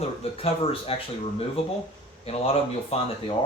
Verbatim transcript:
The, the cover is actually removable, and a lot of them you'll find that they are.